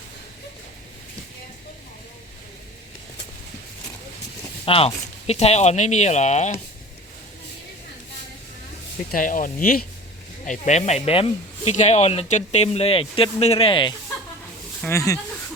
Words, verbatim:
อ้าวพริกไทยอ่อนไม่มีเหรอพริกไทยอ่อนยี่ไอ้แบมไอ้แบมพริกไทยอ่อนจนเต็มเลยไอ้จุดมือแร่